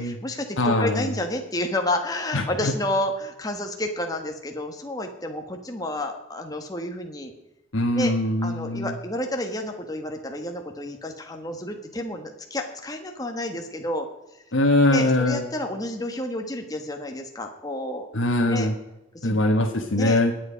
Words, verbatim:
もしかして境界ないんじゃねっていうのが私の観察結果なんですけど、そうは言ってもこっちもあのそういう風にうーね、あの言わん。言われたら嫌なことを言われたら嫌なことを言い返して反論するって手もなつきゃ使えなくはないですけど、うね、それやったーん。ら同じ土俵に落ちるってやつじゃないですか。こうーう、ね、ん。それ別にもありますしね。ね。